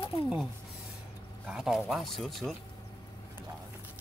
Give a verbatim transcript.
Cá to quá, sướng sướng.